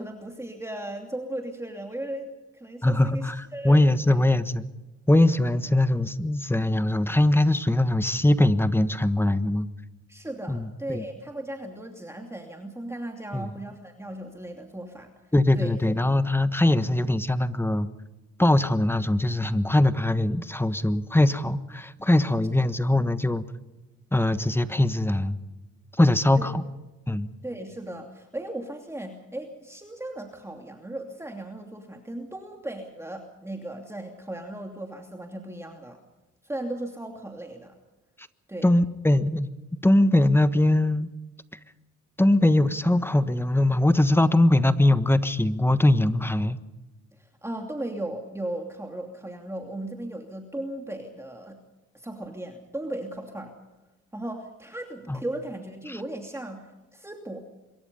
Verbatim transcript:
可能不是一个中部地区的人，我以为可能说是一个西北人。我也是，我也是，我也喜欢吃那种孜孜然羊肉，它应该是属于那种西北那边传过来的吗？是的，嗯，对，对，它会加很多孜然粉、洋葱、干辣椒、胡对，椒粉、料酒之类的做法。对对对对对，对，然后它它也是有点像那个爆炒的那种，就是很快的把它给炒熟，快炒，快炒一遍之后呢，就呃直接配孜然或者烧对，烤，嗯。对，是的。哎，我发现，哎，新疆的烤羊肉、孜然羊肉做法跟东北的那个孜然烤羊肉做法是完全不一样的，虽然都是烧烤类的。东对，北东北那边，东北有烧烤的羊肉吗？我只知道东北那边有个铁锅炖羊排。啊，东北有有烤肉、烤羊肉，我们这边有一个东北的烧烤店，东北烤串儿，然后它的给我的感觉就有点像淄博，